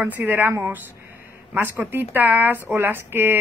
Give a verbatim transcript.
consideramos mascotitas o las que